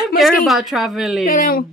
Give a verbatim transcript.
Care about traveling.